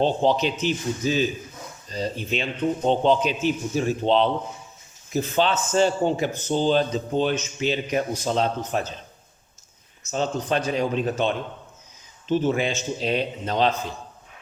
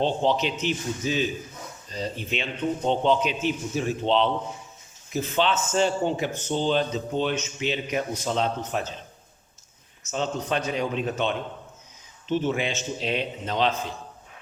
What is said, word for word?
ou qualquer tipo de uh, evento ou qualquer tipo de ritual que faça com que a pessoa depois perca o Salat al-Fajr. O Salat al-Fajr é obrigatório, tudo o resto é nawafil.